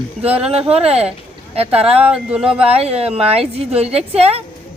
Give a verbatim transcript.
ধরনের পরে তারা দুনো ভাই মাই জি ধরে দেখছে